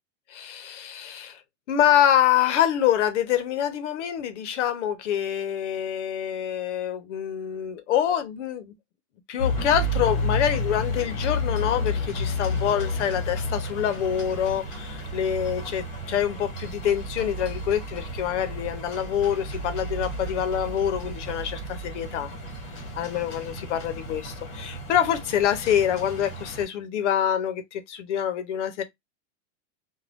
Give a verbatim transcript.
Ma allora, determinati momenti diciamo che, mhmm, o, mhmm, più che altro magari durante il giorno no, perché ci sta un po' l sai la testa sul lavoro, le c'è c'hai un po' più di "tensioni" tra virgolette, perché magari devi andà al lavoro, si parla di roba di va lavoro, quindi c'è una certa serietà, almeno quando si parla di questo. Però forse la sera quando ecco stai sul divano, che ti metti sul divano, vedi una se